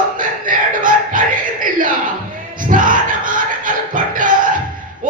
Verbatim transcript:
ഒന്നും നേടുവാൻ കഴിയുന്നില്ല. സ്ഥാനമാനങ്ങൾ കൊണ്ട്